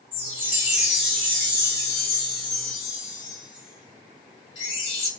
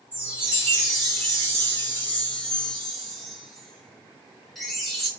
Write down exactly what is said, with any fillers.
(no speech)